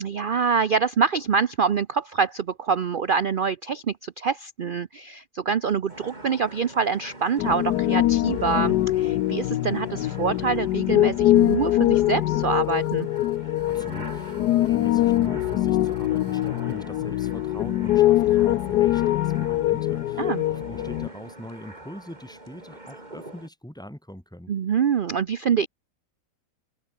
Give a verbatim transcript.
Ja, ja, das mache ich manchmal, um den Kopf frei zu bekommen oder eine neue Technik zu testen. So ganz ohne Ge Druck bin ich auf jeden Fall entspannter und auch kreativer. Wie ist es denn? Hat es Vorteile, regelmäßig nur für sich selbst zu arbeiten? Absolut. Regelmäßig nur für sich zu arbeiten stärkt nämlich das Selbstvertrauen und schafft Raum für Entstehungsmomente. Ah, Oft entsteht daraus neue Impulse, die später auch öffentlich gut ankommen können. mhm. Und wie finde